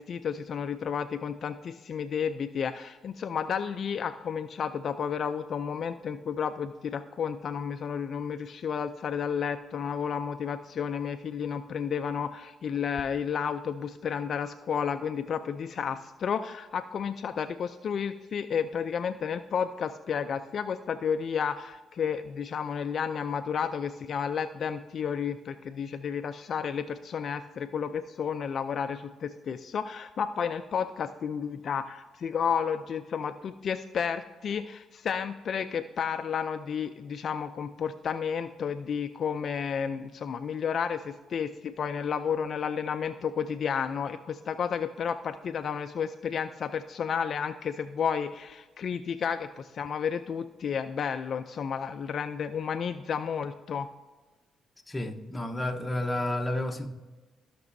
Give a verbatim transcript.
si sono ritrovati con tantissimi debiti e insomma da lì ha cominciato, dopo aver avuto un momento in cui proprio ti racconta non mi, sono, non mi riuscivo ad alzare dal letto, non avevo la motivazione, i miei figli non prendevano il, l'autobus per andare a scuola, quindi proprio disastro, ha cominciato a ricostruirsi e praticamente nel podcast spiega sia questa teoria che diciamo negli anni ha maturato, che si chiama Let Them Theory, perché dice devi lasciare le persone essere quello che sono e lavorare su te stesso, ma poi nel podcast invita psicologi, insomma tutti esperti sempre che parlano di diciamo comportamento e di come insomma migliorare se stessi poi nel lavoro, nell'allenamento quotidiano. E questa cosa che però è partita da una sua esperienza personale, anche se vuoi critica, che possiamo avere tutti, è bello, insomma rende, umanizza molto. Sì, no, la- la- la- l'avevo sen-